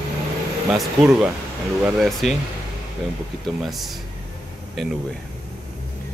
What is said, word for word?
más curva, en lugar de así, ve un poquito más en V.